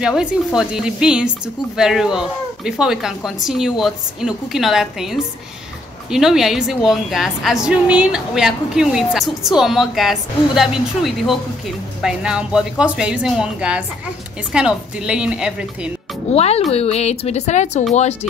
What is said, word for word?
We are waiting for the, the beans to cook very well before we can continue what you know cooking other things. You know we are using one gas. Assuming we are cooking with two, two or more gas, we would have been through with the whole cooking by now. But because we are using one gas, it's kind of delaying everything. While we wait, we decided to watch the